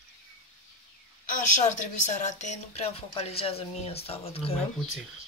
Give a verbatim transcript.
Așa ar trebui să arate. Nu prea îmi focalizează mie asta, văd că... Mai puțin.